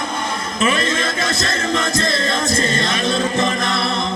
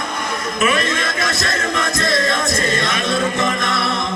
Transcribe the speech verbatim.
ওই আকাশের মাঝে আছে আলোর কণা।